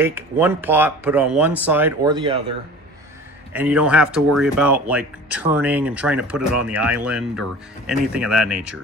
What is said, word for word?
take one pot, put it on one side or the other, and you don't have to worry about like turning and trying to put it on the island or anything of that nature.